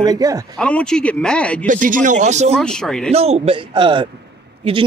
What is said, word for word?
Like, yeah. I don't want you to get mad. You but did you know like also? Frustrated. No, but uh, you didn't.